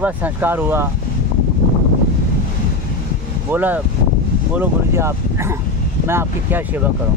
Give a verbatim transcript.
बस संस्कार हुआ, बोला बोलो गुरुजी आप मैं आपकी क्या सेवा करूं।